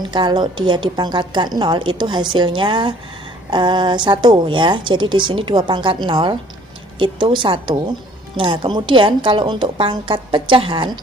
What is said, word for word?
Kalau dia dipangkatkan nol itu hasilnya uh, satu ya. Jadi di sini dua pangkat nol itu satu. Nah, kemudian kalau untuk pangkat pecahan